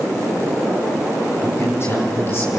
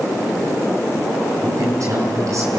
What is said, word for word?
You can tell the